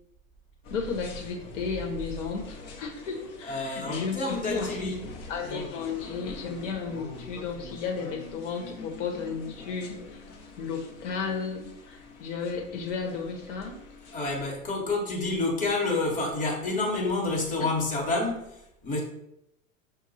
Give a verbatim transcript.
D'autres d'activités amusantes. Euh, en termes d'activités, aller manger, j'aime bien la nourriture, donc s'il y a des restaurants qui proposent la nourriture locale, je vais, je vais adorer ça. Ah ouais, bah, quand, quand tu dis local, enfin, euh, il y a énormément de restaurants à Amsterdam, mais